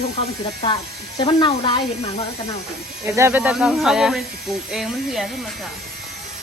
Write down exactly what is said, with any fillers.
ของเขาเป็นศิลปะแต่มันเน่าได้เห็นหมาเขาก็เน่าเห็นแต่เป็นแต่ของเขาเป็นปลูกเองมันเสียธรรมชาติ